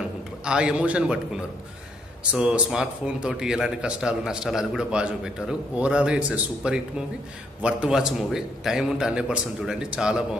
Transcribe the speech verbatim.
అనుకుంటారు, ఆ ఎమోషన్ పట్టుకున్నారు. సో స్మార్ట్ ఫోన్ తోటి ఎలాంటి కష్టాలు నష్టాలు అది కూడా బాగా చూపెట్టారు. ఓవరాల్గా it's a super hit movie, worth watch movie. Time ఉంటే హండ్రెడ్ పర్సెంట్ చూడండి, చాలా బాగుంది.